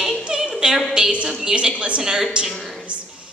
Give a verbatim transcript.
their base of music listeners.